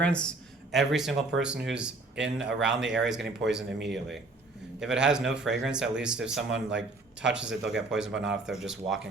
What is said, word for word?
Every single person who's in around the area is getting poisoned immediately. If it has no fragrance, at least if someone like touches it, they'll get poisoned, but not if they're just walking